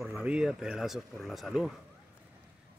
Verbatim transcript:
por la vida, pedalazos por la salud.